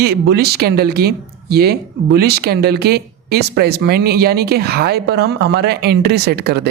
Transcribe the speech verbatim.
ये bullish candle की ये बुलिश कैंडल की इस प्राइस में यानी कि हाई पर हम हमारा एंट्री सेट कर दें।